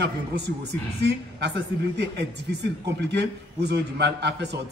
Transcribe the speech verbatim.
viendront sur vos sites. Si l'accessibilité est difficile, compliquée, vous aurez du mal à faire sortir